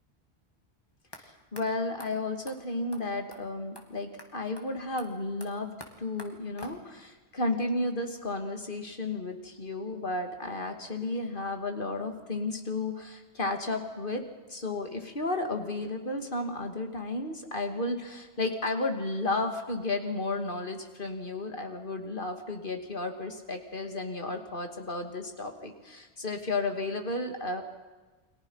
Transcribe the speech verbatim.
Well, I also think that um, like I would have loved to, you know, continue this conversation with you, but I actually have a lot of things to catch up with. So if you are available some other times, I will like I would love to get more knowledge from you. I would love to get your perspectives and your thoughts about this topic. So if you're available, uh,